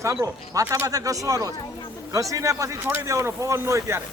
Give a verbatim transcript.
સાંભળો, માથા માથે ઘસવાનો છે, ઘસીને પછી છોડી દેવાનો પવન ન હોય ત્યારે.